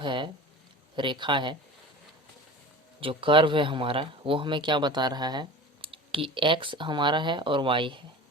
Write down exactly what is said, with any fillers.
है रेखा है, जो कर्व है हमारा, वो हमें क्या बता रहा है कि x हमारा है और y है।